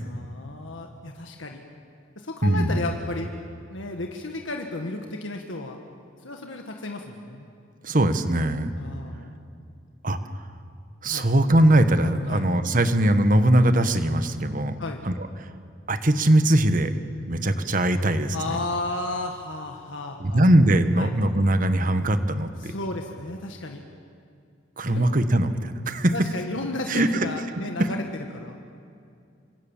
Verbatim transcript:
ああ、いや確かに。そう考えたらうん。やっぱり、ね、歴史を振り返ると魅力的な人は、それはそれでたくさんいますもんね。そうですね。ああ、あ、はい。そう考えたら、あはい。の、最初にあの、信長出してきましたけど、はいはい。あの、明智光秀、めちゃくちゃ会いたいですね。ああ、はあはなんで、あはあ。のはい。信長に歯向かったのっていう。そうですね、確かに。黒幕いたのみたいな。確かにいろんな説がね、流れてるから。